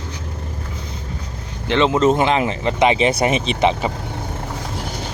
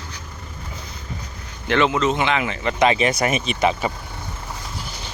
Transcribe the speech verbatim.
เดี๋ยวลงมาดูข้างล่างหน่อยว่าตาแกใส่ให้กี่ตักครับ